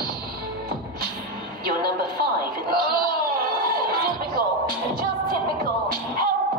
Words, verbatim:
You're number five in the queue. Oh, typical. Just typical. Help.